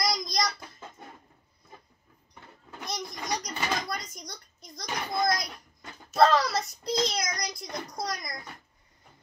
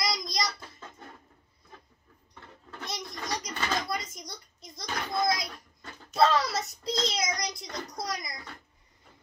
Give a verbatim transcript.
And yep. And he's looking for, what is he looking, he's looking for a, boom, a spear into the corner.